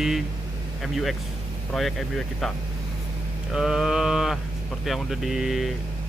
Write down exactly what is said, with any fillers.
M U X, proyek M U X kita. Uh, seperti yang udah di